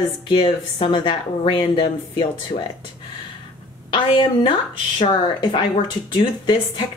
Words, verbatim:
does give some of that random feel to it. I am not sure if I were to do this technique